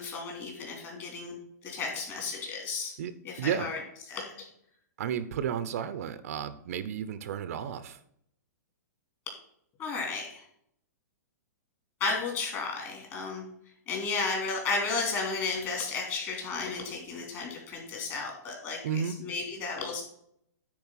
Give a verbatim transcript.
the phone even if I'm getting the text messages, Y if I've yeah. already said. I mean, put it on silent, uh, maybe even turn it off. Alright. I will try, um, and yeah, I real I realize I'm gonna invest extra time in taking the time to print this out, but, like, is Mhm. maybe that will s